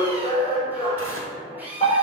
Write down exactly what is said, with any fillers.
(no speech)